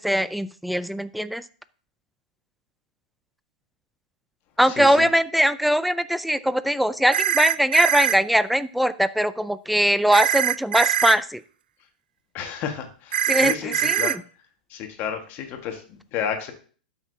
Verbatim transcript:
ser infiel, ¿sí me entiendes? Aunque Sí, sí. obviamente, aunque obviamente sí, como te digo, si alguien va a engañar, va a engañar, no importa, pero como que lo hace mucho más fácil. ¿Sí? Sí, me- sí, sí, sí, claro. Sí, claro, sí, creo que te da acceso